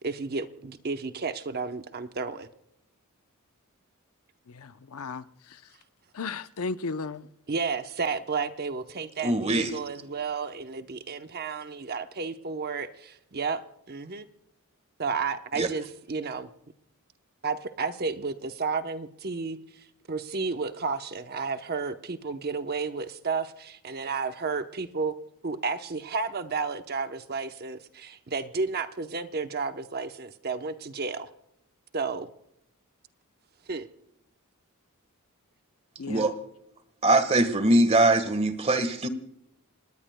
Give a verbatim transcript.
if you get if you catch what I'm I'm throwing. Yeah, wow. Thank you, Lord. Yeah, Sat Black, they will take that Ooh, vehicle wee. as well, and it'd be impound. You got to pay for it. Yep. Mm-hmm. So I, I Yeah. just, you know, I I say with the sovereignty, proceed with caution. I have heard people get away with stuff, and then I've heard people who actually have a valid driver's license that did not present their driver's license that went to jail. So, hmm. yeah. Well, I say for me, guys, when you play stupid.